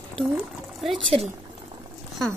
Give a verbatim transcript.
To और three. हाँ